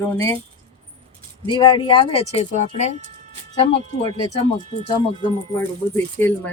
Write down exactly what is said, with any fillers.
ને દિવાળી આવે છે તો આપણે ચમકતું એટલે ચમકતું ચમક ધમક વાળું બધું તેલમાં